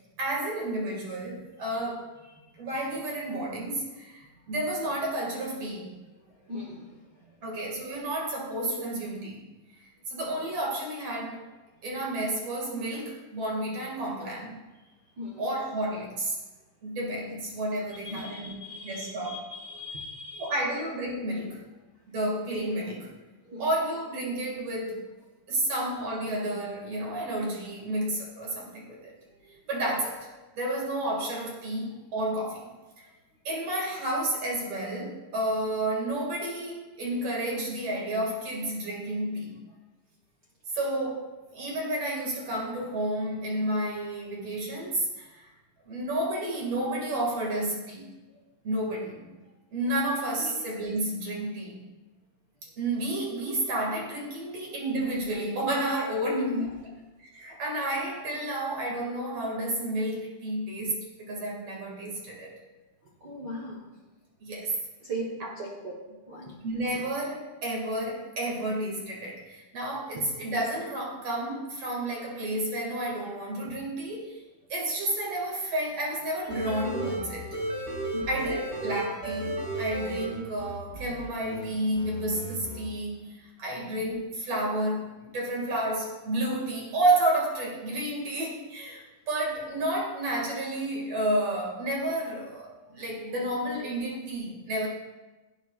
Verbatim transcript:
As an individual, uh, while we were in boardings, there was not a culture of tea. Okay, so we were not supposed to consume tea. So the only option we had in our mess was milk, Bonvita, and Complan, or Horlicks. Depends, whatever they have in their stock. So either you drink milk, the plain milk, or you drink it with some or the other, you know, energy mix or something with it. But that's it. There was no option of tea or coffee. In my house as well, uh, nobody encouraged the idea of kids drinking tea. So even when I used to come to home in my vacations, nobody nobody offered us tea. Nobody. None of us siblings drink tea. We we started drinking tea individually on our own. And I till now I don't know how does milk tea taste because I've never tasted it. Oh wow. Yes. So you actually put one. Never, ever, ever tasted it. Now it's it doesn't cro- come from like a place where no, I don't want to drink tea. It's just I never felt I was never drawn towards it. I drink black tea. I drink uh, chamomile tea, hibiscus tea. I drink flower, different flowers, blue tea, all sort of drink, green tea, but not naturally. Uh, never uh, like the normal Indian tea. Never